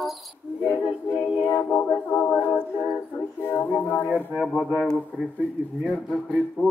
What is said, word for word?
Единение Бога Слова Родже, сущего Бога. Бессмертный, обладая воскресы из мертвых, Христос